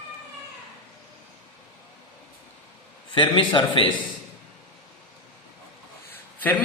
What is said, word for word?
Fermi surface.